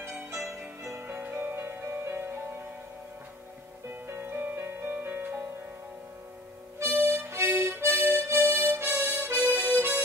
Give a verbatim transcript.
(no speech)